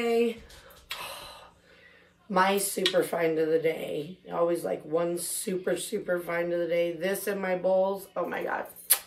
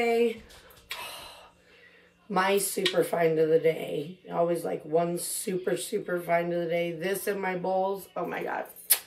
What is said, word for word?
My super find of the day. Always like one super, super find of the day. This in my bowls. Oh my God.